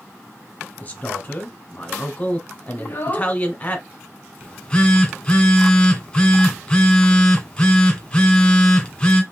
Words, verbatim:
his daughter, my uncle, and an Italian app.